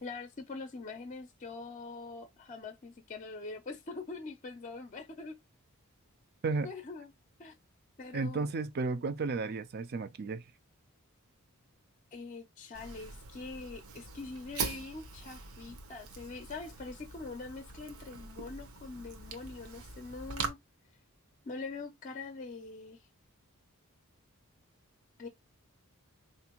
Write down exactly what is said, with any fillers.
La verdad es que por las imágenes yo jamás ni siquiera lo hubiera puesto ni pensado en ver. Pero, pero Entonces, pero ¿cuánto le darías a ese maquillaje? eh, chale, es que, es que sí se ve bien chafita, se ve, ¿sabes? Parece como una mezcla entre mono con demonio, no sé, no, no le veo cara de, de